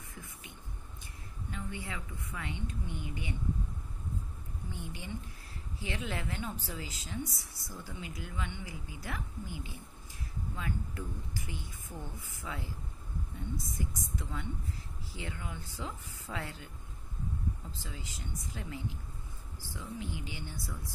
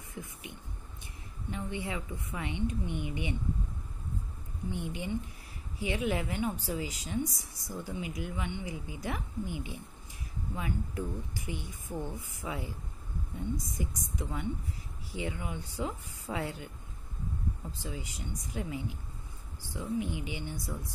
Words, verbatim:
fifty. Now we have to find median. Median, here eleven observations, so the middle one will be the median. one, two, three, four, five, and sixth one. Here also five observations remaining. So median is also